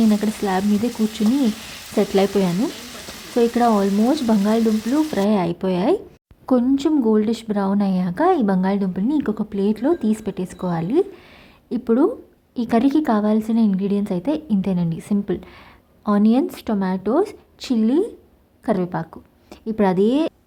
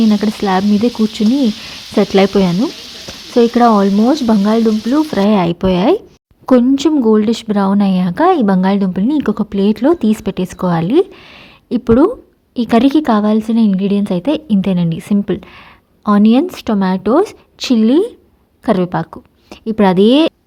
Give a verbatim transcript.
నేను అక్కడ స్లాబ్ మీదే కూర్చుని సెటిల్ అయిపోయాను. సో ఇక్కడ ఆల్మోస్ట్ బంగాళదుంపలు ఫ్రై అయిపోయాయి. కొంచెం గోల్డిష్ బ్రౌన్ అయ్యాక ఈ బంగాళదుంపల్ని ఇంకొక ప్లేట్లో తీసి పెట్టేసుకోవాలి. ఇప్పుడు ఈ కర్రీకి కావాల్సిన ఇంగ్రీడియంట్స్ అయితే ఇంతేనండి, సింపుల్. ఆనియన్స్, టొమాటోస్, చిల్లీ, కరివేపాకు. ఇప్పుడు అదే